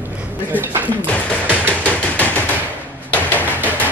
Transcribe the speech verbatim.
(no speech)